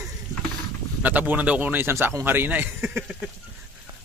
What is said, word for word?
Natabunan daw ko na isang sakong harina eh.